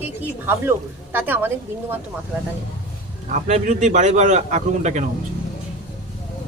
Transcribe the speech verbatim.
কে কি ভাবলো তাতে আমাদের বিন্দুমাত্র মাথা ব্যথা নেই। আপনার বিরুদ্ধে বারে বারে আক্রমণটা কেন হচ্ছে?